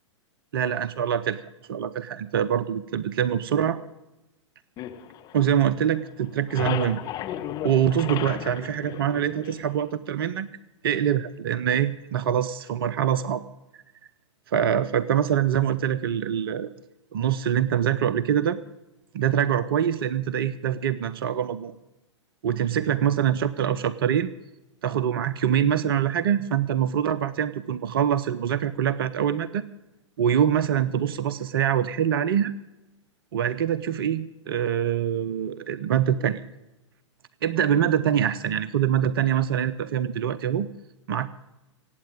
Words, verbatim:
لا، لأ، إن شاء الله هتلحق، إن شاء الله هتلحق، أنت برضه بت بتلِم بسرعة إمم. وزي ما قُلت لك ت تركّز على المهم، وتضبط وقت، يعني في حاجات معيّنة لقيتها تسحب وقت أكتر منّك اقلبها، لإن إيه، إحنا خلاص في مرحلة صعبة. ف فأنت مثلًا زي ما قُلت لك ال ال النُص اللي أنت مذاكره قبل كده ده، ده تراجعه كويس لإن أنت ده إيه، ده في جيبنا إن شاء الله مضمون، وتمسك لك مثلًا chapter أو شابترين تاخده معاك يومين مثلًا والّا حاجة، فأنت المفروض أربع أيام تكون مخلّص المذاكرة كلّها بتاعة أول مادة، ويوم مثلًا تبُص بصّة سريعة وتحل عليها، وبعد كده تشوف إيه، آآ المادة التانية. ابدأ بالمادة التانية أحسن، يعني خُد المادة التانية مثلًا ابدأ فيها من دلوقتي أهو، معاك